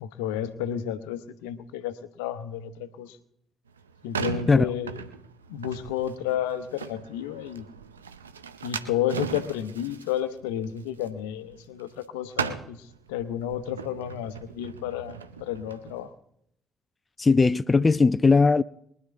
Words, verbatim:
o que voy a desperdiciar todo este tiempo que gasté trabajando en otra cosa. Claro, Simplemente busco otra alternativa y, y todo eso que aprendí, toda la experiencia que gané haciendo otra cosa, pues de alguna u otra forma me va a servir para, para el nuevo trabajo. sí, de hecho creo que siento que la